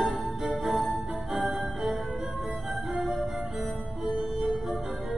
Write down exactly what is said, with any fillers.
(no speech)